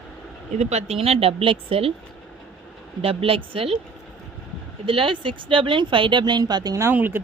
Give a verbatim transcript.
இது பார்த்தீங்கன்னா double XL double XL. இதில் six double nine five double nine பார்த்தீங்கன்னா உங்களுக்கு